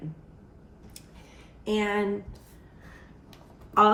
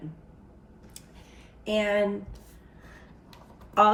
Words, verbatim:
And